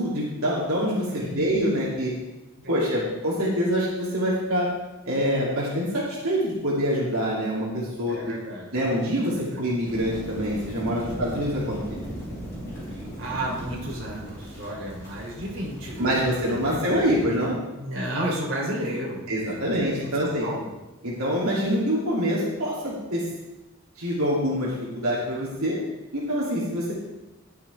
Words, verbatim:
de da da onde você veio, né, que, poxa, com certeza acho que você vai ficar, eh, bastante satisfeito de poder ajudar, né, uma pessoa que, né, um dia você foi imigrante também, você já mora nos Estados Unidos há quanto tempo? Há muitos anos, olha, mais de vinte. Mas você não nasceu aí, pois não? Não, eu sou brasileiro. Exatamente. Então, São assim, Paulo. então eu imagino que o começo possa ter s tido alguma dificuldade para você. Então, assim, se você